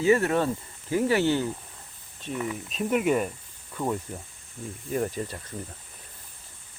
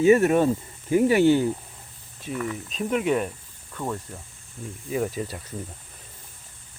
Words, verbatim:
얘들은 굉장히 힘들게 크고 있어요. 얘가 제일 작습니다.